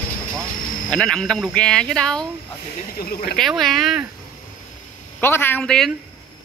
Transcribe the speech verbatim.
Nó nằm trong đùi gà chứ đâu. Kéo ra. Có cái thang không Tiên?